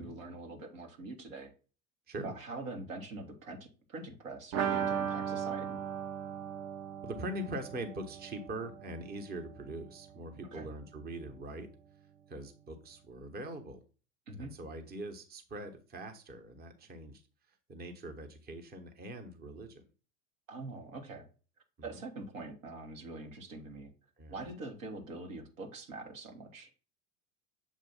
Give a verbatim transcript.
to learn a little bit more from you today about Sure. how the invention of the print, printing press began to impact society. Well, the printing press made books cheaper and easier to produce. More people Okay. learned to read and write because books were available. And hmm so ideas spread faster, and that changed the nature of education and religion. Oh, okay. That hmm second point um, is really interesting to me. Why Yeah. did the availability of books matter so much?